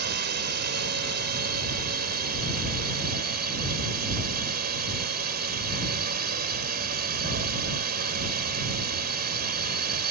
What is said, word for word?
(no speech)